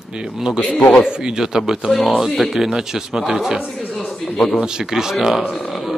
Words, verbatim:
И много споров идет об этом, но так или иначе, смотрите, Бхагаван Шри Кришна